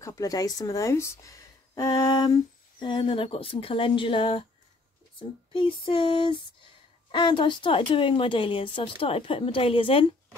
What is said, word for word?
couple of days, some of those. Um, and then I've got some calendula, some pieces, and I've started doing my dahlias. So I've started putting my dahlias in.